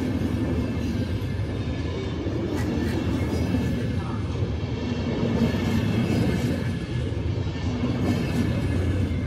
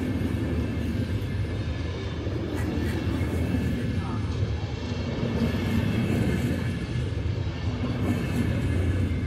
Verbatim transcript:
(no speech)